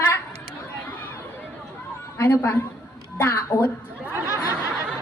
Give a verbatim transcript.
Ano pa? Daot.